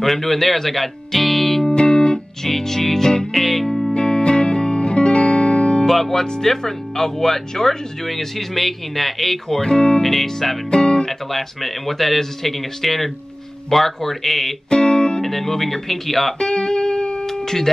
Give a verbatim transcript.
what I'm doing there is I got D, G, G, G, A. But what's different of what George is doing is he's making that A chord an A seven at the last minute. And what that is is taking a standard bar chord A and then moving your pinky up to that.